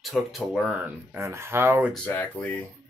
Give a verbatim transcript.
took to learn and how exactly